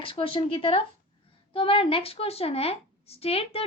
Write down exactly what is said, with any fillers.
Next question की तरफ। तो हमारा नेक्स्ट क्वेश्चन है, स्टेट द